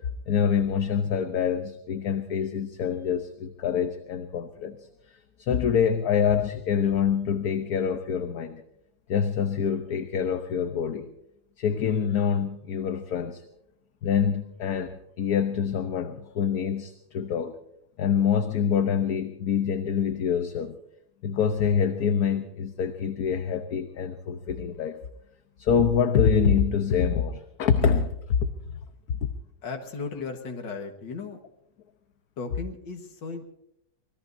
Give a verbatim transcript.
When our emotions are balanced, we can face its challenges with courage and confidence. So today, I urge everyone to take care of your mind, just as you take care of your body. Check in on your friends, lend an ear to someone who needs to talk, and most importantly, be gentle with yourself, because a healthy mind is the key to a happy and fulfilling life. So, what do you need to say more? Absolutely, you are saying right. You know, talking is so